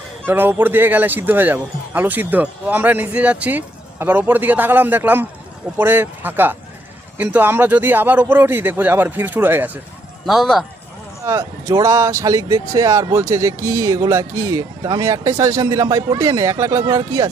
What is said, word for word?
কারণ ওপর দিয়ে গেলে সিদ্ধ হয়ে যাব, আলু সিদ্ধ। তো আমরা নিচে যাচ্ছি, আবার ওপর দিকে তাকালাম, দেখলাম ওপরে ফাঁকা, কিন্তু আমরা যদি আবার ওপরে উঠি দেখবো যে আবার ভিড় শুরু হয়ে গেছে। না দাদা, জোড়া শালিক দেখছে আর বলছে যে কি এগুলা কি, তো আমি একটাই সাজেশন দিলাম, ভাই পটিয়ে নে, এক লাখ লাখ ঘোরার কি আছে।